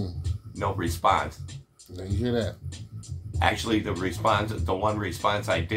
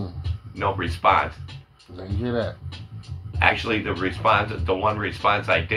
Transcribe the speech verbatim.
No response. Did you hear that? Actually, the response, the one response I did.